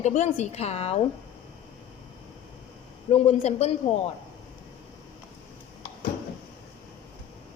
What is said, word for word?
กระเบื้องสีขาวลงบนแซมเปิลพอร์ต